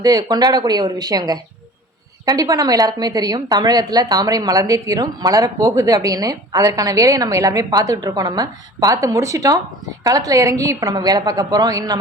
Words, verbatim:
வந்து கொண்டாடக்கூடிய ஒரு விஷயங்க. கண்டிப்பாக நம்ம எல்லாருக்குமே தெரியும், தமிழகத்தில் தாமரை மலர்ந்தே தீரும், மலரப்போகுது அப்படின்னு. அதற்கான வேலையை நம்ம எல்லாருமே பார்த்துக்கிட்டு இருக்கோம். நம்ம பார்த்து முடிச்சிட்டோம், களத்தில் இறங்கி இப்போ நம்ம வேலை பார்க்க போகிறோம். இன்னும் நம்ம